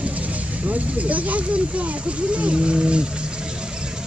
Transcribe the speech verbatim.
तो क्या सुनते हैं? कुछ भी नहीं।